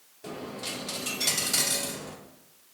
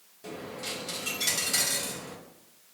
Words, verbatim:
(no speech)